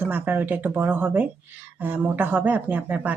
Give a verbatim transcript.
প্রথমে আপনার ওইটা একটু বড় হবে, মোটা হবে, আপনি আপনার